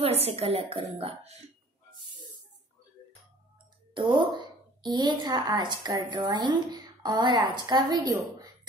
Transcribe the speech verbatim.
फिर से कलर करूंगा। तो ये था आज का ड्राइंग और आज का वीडियो।